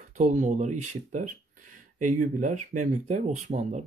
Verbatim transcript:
Tolunoğulları, İşitlər, Eyyubiler, Memlüklər, Osmanlılar.